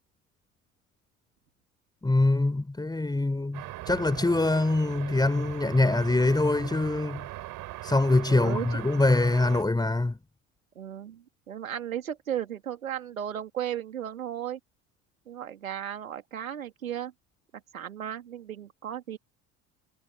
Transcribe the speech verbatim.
Ừ, thế thì chắc là trưa thì ăn nhẹ nhẹ gì đấy thôi chứ, xong rồi chiều mọi Ừ chứ. người cũng về Hà Nội mà. Ừ. Nếu mà ăn lấy sức chứ thì thôi cứ ăn đồ đồng quê bình thường thôi. Gọi gà, gọi cá này kia. Đặc sản mà, Ninh Bình có gì.